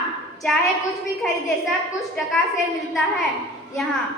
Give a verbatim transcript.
चाहे कुछ भी खरीदे सब कुछ टका से मिलता है यहाँ।